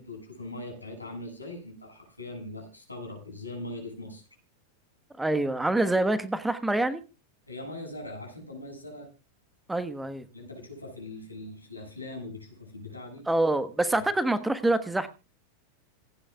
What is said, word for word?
وتشوف المية بتاعتها عاملة ازاي، انت حرفيا لا تستغرب ازاي المية دي في مصر. ايوه، عامله زي ميه البحر الاحمر يعني. هي مية زرقاء، عارف انت المية الزرقاء ايوه ايوه. اللي انت بتشوفها في ال... في, ال... في الافلام وبتشوفها في البتاعة دي. اه بس اعتقد مطروح دلوقتي زحمه.